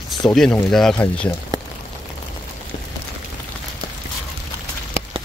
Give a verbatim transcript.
手电筒给大家看一下。